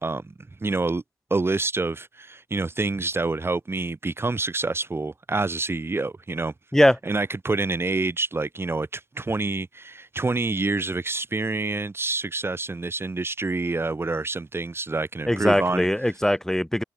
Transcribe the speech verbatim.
um, you know, a, a list of, you know, things that would help me become successful as a C E O, you know, yeah. And I could put in an age, like, you know, a twenty, twenty years of experience, success in this industry. Uh, what are some things that I can improve exactly, on? Exactly, exactly. Because